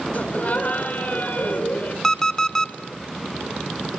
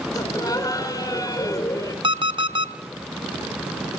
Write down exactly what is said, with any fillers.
(no speech)